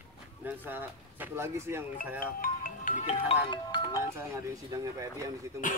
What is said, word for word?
Dan sa, satu lagi sih yang saya bikin heran, kemarin saya ngadain sidangnya P R D yang di situ